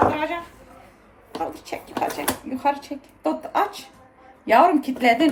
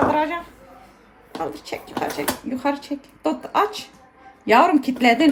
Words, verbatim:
Kaldıracağım. Kaldır çek yukarı çek. Yukarı çek. Tut aç. Yavrum kilitledin.